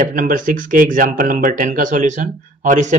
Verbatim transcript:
Chapter number six के example number ten का solution. और इससे